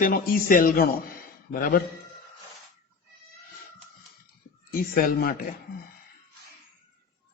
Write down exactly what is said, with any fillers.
તેનો ઈ સેલ ગણો, બરાબર. ઈ સેલ માટે